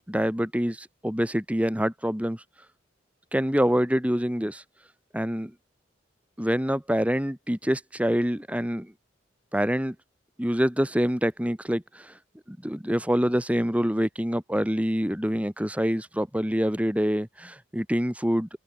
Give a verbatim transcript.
diabetes, obesity, and heart problems can be avoided using this. And when a parent teaches child and parent uses the same techniques, like th- they follow the same rule, waking up early, doing exercise properly every day, eating food